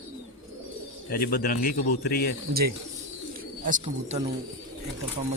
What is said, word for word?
ਇਹ ਜੀ ਬਦਰੰਗੀ ਕਬੂਤਰੀ ਹੈ ਜੀ। ਇਸ ਕਬੂਤਰ ਨੂੰ ਇੱਕ ਆਪਾਂ